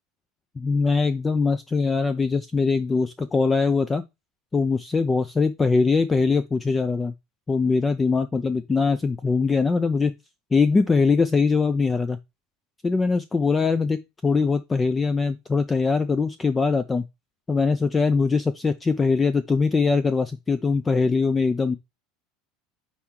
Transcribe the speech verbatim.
मैं एकदम मस्त हूँ यार। अभी जस्ट मेरे एक दोस्त का कॉल आया हुआ था, तो मुझसे बहुत सारी पहेलियां ही पहेलियां पूछे जा रहा था। तो मेरा दिमाग मतलब इतना ऐसे घूम गया ना, मतलब मुझे एक भी पहेली का सही जवाब नहीं आ रहा था। फिर मैंने उसको बोला यार मैं देख थोड़ी बहुत पहेलियां मैं थोड़ा तैयार करूँ उसके बाद आता हूँ। तो मैंने सोचा यार मुझे सबसे अच्छी पहेलियां तो तुम ही तैयार करवा सकती हो, तुम पहेलियों में एकदम